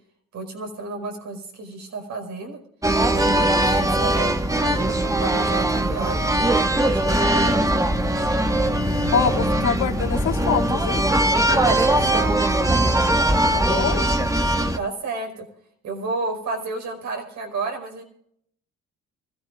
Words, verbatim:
Vou te mostrando algumas coisas que a gente tá fazendo. Ó, oh, vou ficar guardando essas fotos. Tá certo. Eu vou fazer o jantar aqui agora, mas